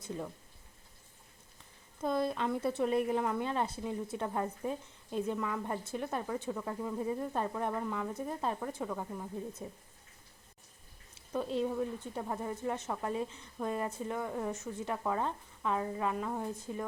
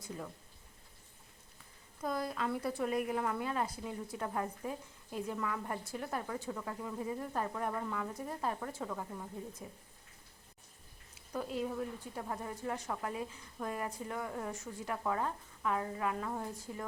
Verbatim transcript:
ছিল। তো আমি তো চলেই গেলাম, আমি আর আসিনি লুচিটা ভাজতে। এই যে মা ভাজছিল, তারপরে ছোটো কাকিমা ভেজেছে, তারপরে আবার মা ভেজেছে, তারপরে ছোটো কাকিমা ভেজেছে। তো এইভাবে লুচিটা ভাজা হয়েছিল। আর সকালে হয়ে গেছিলো সুজিটা করা, আর রান্না হয়েছিল